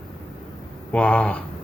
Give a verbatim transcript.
와